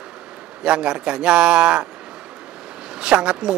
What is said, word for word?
yang harganya sangat murah.